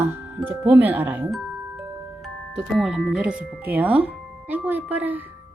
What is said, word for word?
이제 보면 알아요. 뚜껑을 한번 열어서 볼게요. 아이고 예뻐라.